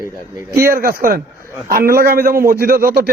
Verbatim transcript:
কি এর কাজ করেন? আর লোক আমি যেমন মসজিদে যত